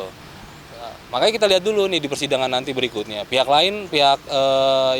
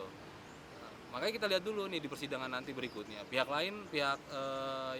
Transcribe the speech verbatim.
Makanya kita lihat dulu nih di persidangan nanti berikutnya. Pihak lain, pihak eh,